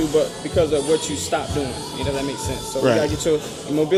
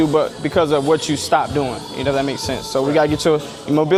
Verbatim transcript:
but because of what you stopped doing. You know, that makes sense. So right. we got to get your mobility.